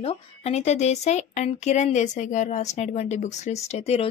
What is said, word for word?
లో అనిత దేశాయ్ అండ్ కిరణ్ దేశాయ్ గారు రాసినటువంటి బుక్స్ లిస్ట్ అయితే ఈరోజు